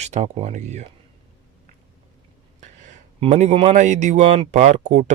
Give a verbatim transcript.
पछता को आने की। मनी गुमाना ये दीवान पार कोट